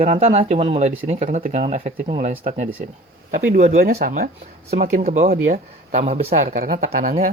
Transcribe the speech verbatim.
Tegangan tanah cuma mulai di sini karena tegangan efektifnya mulai startnya di sini. Tapi dua-duanya sama, semakin ke bawah dia tambah besar karena tekanannya